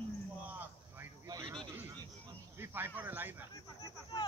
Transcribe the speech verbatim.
Why do we fight for a life?